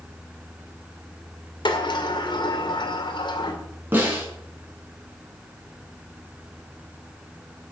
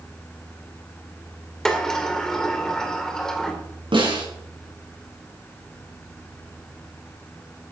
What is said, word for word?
(no speech)